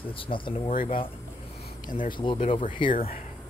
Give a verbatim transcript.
It's nothing to worry about. And there's a little bit over here